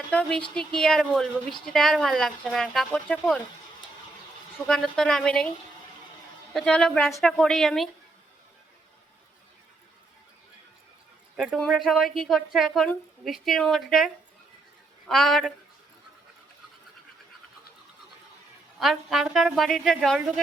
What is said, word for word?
এত বৃষ্টি কি আর বলবো, বৃষ্টিতে আর ভাল লাগছে না, কাপড় চাপড় শুকানোর তো নামে নেই। তো চলো ব্রাশটা করি আমি। তো তোমরা সবাই কি করছো এখন বৃষ্টির মধ্যে? আর আর কার কার বাড়িতে জল ঢুকে